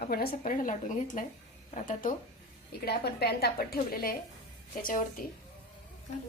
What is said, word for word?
आपण असा पराठा लाटून घेतलाय. आता तो इकडे आपण पॅन तापत ठेवलेला आहे त्याच्यावरती घालू.